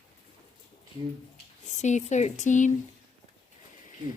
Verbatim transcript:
C thirteen.